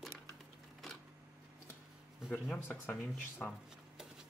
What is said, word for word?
Вернемся к самим часам.